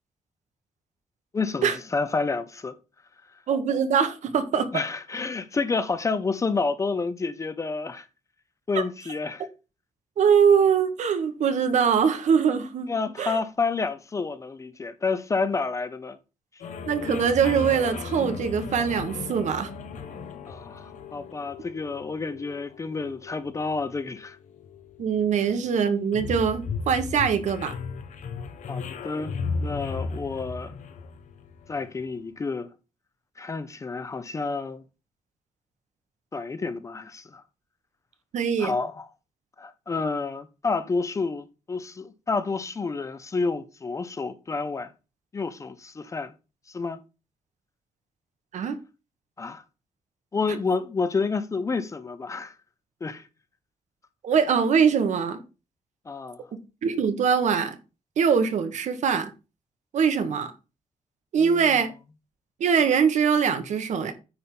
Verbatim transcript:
为什么是三番两次？我不知道。这个好像不是脑洞能解决的问题。嗯，不知道。那他翻两次我能理解，但三哪来的呢？那可能就是为了凑这个翻两次吧。啊，好吧，这个我感觉根本猜不到啊，这个。嗯，没事，那就换下一个吧。好的，那我再给你一个，看起来好像短一点的吧，还是？可以。好，呃，大多数都是大多数人是用左手端碗，右手吃饭，是吗？啊？啊，我我我觉得应该是为什么吧？对为啊，为什么啊，左手端碗，右手吃饭？为什么？因为嗯，因为人只有两只手呀。